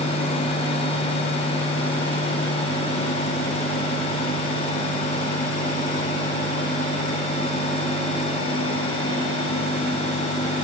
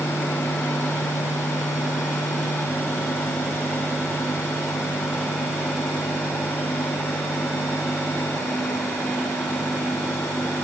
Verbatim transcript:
(no speech)